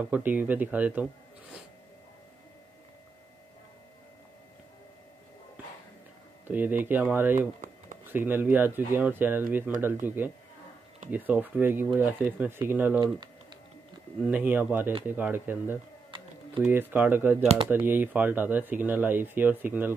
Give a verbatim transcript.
आपको टीवी पे दिखा देता हूँ। तो ये देखिए हमारा ये सिग्नल भी आ चुके हैं और चैनल भी इसमें डल चुके हैं। ये सॉफ्टवेयर की वजह से इसमें सिग्नल और नहीं आ पा रहे थे कार्ड के अंदर। तो ये इस कार्ड का ज़्यादातर यही फॉल्ट आता है, सिग्नल आईसी और सिग्नल